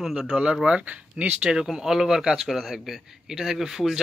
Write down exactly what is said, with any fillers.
সুন্দর dollar work, নিচটা এরকম অল ওভার কাজ করা থাকবে। এটা থাকবে ফুল